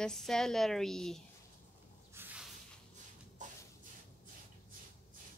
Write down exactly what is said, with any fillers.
The celery.